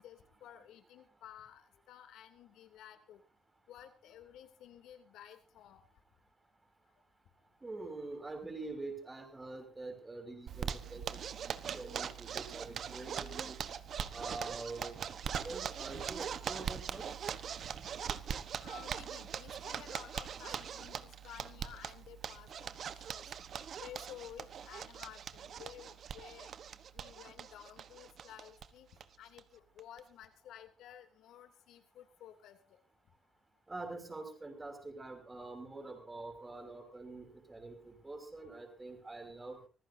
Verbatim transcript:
just for eating pasta and gelato. Worth every single bite thought. Hmm, I believe it. I heard that uh, digital replacement actually physics are incredibly uh, just uh, do you explore that much? Uh, we did. We spent a lot of time in Tuscany and their pasta dishes were so rich and hearty. They were, we went down to Sicily and it was much lighter, more seafood focused. Uh, that sounds fantastic. I'm uh, more of a northern Italian food person. I think I love